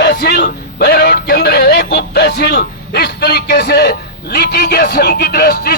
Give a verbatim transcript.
तहसील मेरठ के अंदर एक उप तहसील इस तरीके से लिटिगेशन की दृष्टि